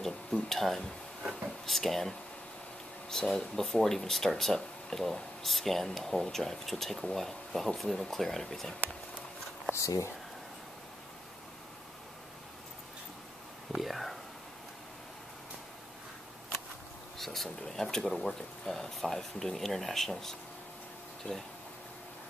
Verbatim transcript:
the boot time scan. So before it even starts up, it'll scan the whole drive, which will take a while, but hopefully it'll clear out everything. See? Yeah. So that's what I'm doing. I have to go to work at uh, five. I'm doing internationals today.